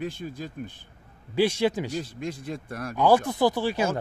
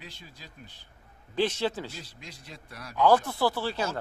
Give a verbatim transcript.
besh yuz yetmish. besh yuz yetmish. besh yuz yetti, ha. olti sotix ekanlar.